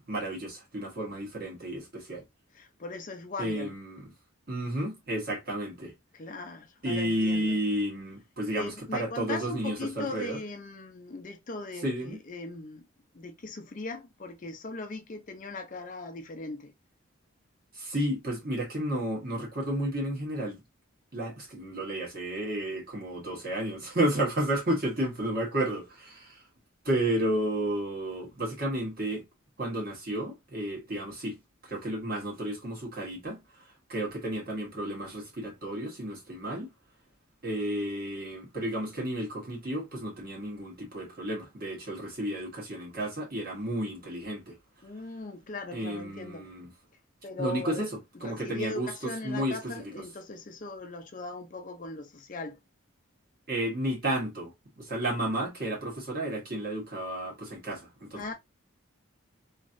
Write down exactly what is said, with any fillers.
maravillosa, de una forma diferente y especial. Por eso es Wonder. Eh, uh-huh, exactamente. Claro. Y entiendo. Pues digamos eh, que para todos los niños a su alrededor. De, de esto de, sí. de, eh, de qué sufría, porque solo vi que tenía una cara diferente. Sí, pues mira que no, no recuerdo muy bien en general. La, es que lo leí hace como doce años, o sea, fue hace mucho tiempo, no me acuerdo. Pero básicamente cuando nació, eh, digamos, sí, creo que lo más notorio es como su carita. Creo que tenía también problemas respiratorios, si no estoy mal. Eh, pero digamos que a nivel cognitivo, pues no tenía ningún tipo de problema. De hecho, él recibía educación en casa y era muy inteligente. Mm, claro, eh, claro, entiendo. Pero lo único es eso, como que tenía gustos muy casa, específicos. Entonces eso lo ayudaba un poco con lo social. Eh, ni tanto. O sea, la mamá, que era profesora, era quien la educaba pues en casa. Entonces, ah.